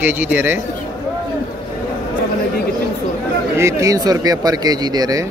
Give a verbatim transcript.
KG दे रहे हैं, ये तीन सौ रुपया पर केजी दे रहे हैं।